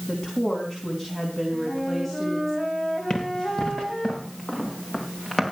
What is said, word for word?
the torch, which had been replaced in its